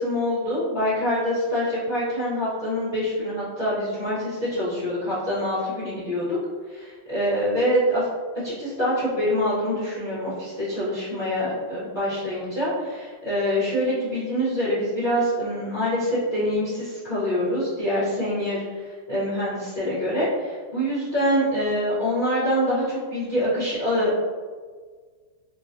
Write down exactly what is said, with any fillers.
oldu. Baykar'da staj yaparken haftanın beş günü, hatta biz cumartesi de çalışıyorduk. Haftanın altı günü gidiyorduk. Eee, ve as açıkçası daha çok verim aldığımı düşünüyorum ofiste çalışmaya, ııı, başlayınca. Eee, şöyle ki, bildiğiniz üzere biz biraz, ımm, maalesef deneyimsiz kalıyoruz diğer senior, eee, mühendislere göre. Bu yüzden, eee, onlardan daha çok bilgi akışı ağı